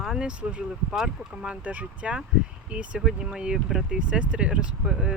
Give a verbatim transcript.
Служили в парку, команда «Життя». І сьогодні мої брати і сестри